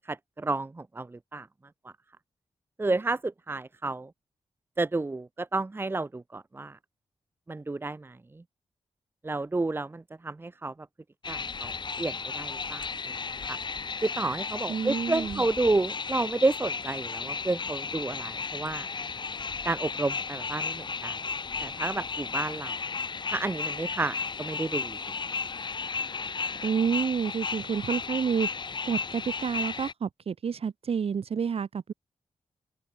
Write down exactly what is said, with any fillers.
คัดกรองของเราหรือเปล่ามากกว่าค่ะ คือถ้าสุดท้ายเขาจะดูก็ต้องให้เราดูก่อนว่ามันดูได้ไหม แล้วดูแล้วมันจะทำให้เขาแบบพฤติกรรมเขาเปลี่ยนไปได้หรือเปล่าอะไรอย่างเงี้ยค่ะคือต่อให้เขาบอกอืเฮ้ยเพื่อนเขามดูเราไม่ได้สนใจอยู่แล้วว่าเพื่อนเขาดูอะไรเพราะว่าการอบรมของแต่ละบ้านไม่เหมือนกันแต่ถ้าแบบอยู่บ้านเราถ้าอันนี้มันไม่ผ่านก็ไม่ได้ดูอยู่ดีอืมจริงๆคุณค่อนข้างมีกฎกติกาแล้วก็ขอบเขตที่ชัดเจนใช่ไหมคะกับ